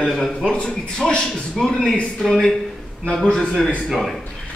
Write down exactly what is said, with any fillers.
element dworcu i coś z górnej strony na górze z lewej strony.